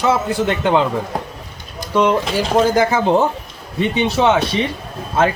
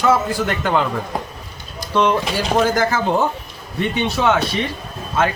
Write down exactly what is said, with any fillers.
সব কিছু দেখতে পারবেন। তো এরপরে দেখাবো ভি তিনশো আশির আর